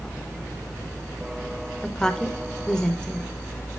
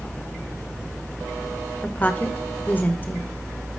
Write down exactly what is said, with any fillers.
Her pocket was empty.